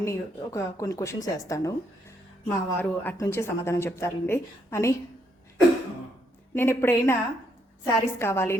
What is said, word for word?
ఒక కొన్ని క్వశ్చన్స్ వేస్తాను, మా వారు అట్నుంచే సమాధానం చెప్తారండి. అని నేను ఎప్పుడైనా శారీస్ కావాలి,